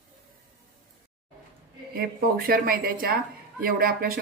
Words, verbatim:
हे पावशेर मैद्याच्या एवढ्या आपल्या